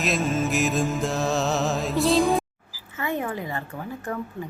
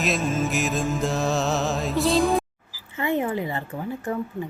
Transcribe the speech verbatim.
எங்கிருந்தாய்? Hi all, எல்லாருக்கும் வணக்கம்.